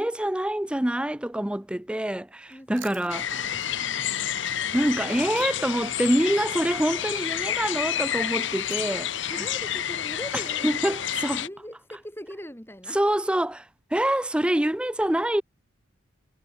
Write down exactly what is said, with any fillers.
じゃないんじゃないとか思ってて、だからなんかえーと思って、みんなそれ本当に夢なのとか思ってて、見れるよ、それ見れるよ。そう。現実的すぎるみたいな。そうそう、えー、それ夢じゃない